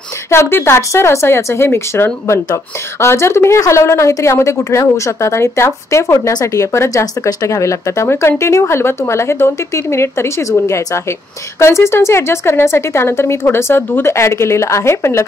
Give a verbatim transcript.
हे अगदी दाटसर असं याचं हे मिश्रण बनतं। जर तुम्ही हे हलवलं नाही तर यामध्ये गुठळ्या होऊ शकतात आणि त्या ते फोडण्यासाठी परत जास्त कष्ट घ्यावे लागतात। त्यामुळे कंटिन्यू हलवत तुम्हाला हे दोन ते तीन मिनिट तरी शिजवून घ्यायचं आहे। कन्सिस्टन्सी ऍडजस्ट करण्यासाठी त्यानंतर मी थोडंसं दूध ऍड केलेलं आहे, पण